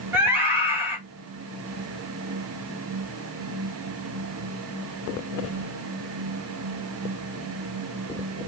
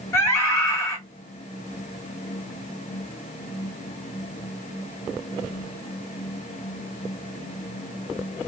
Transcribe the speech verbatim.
(no speech)